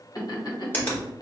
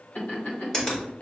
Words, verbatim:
(no speech)